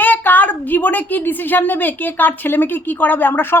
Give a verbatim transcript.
কে কার জীবনে কি ডিসিশন নেবে, কে কার ছেলে মেয়েকে কী করাবে আমরা সব